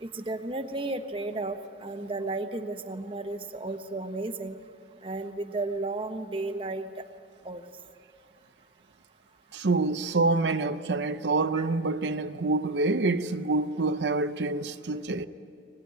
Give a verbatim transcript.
It's definitely a trade-off, and the light in the summer is also amazing, and with the long daylight hours. True, so many options. It's overwhelming, but in a good way. It's good to have a dreams to chase.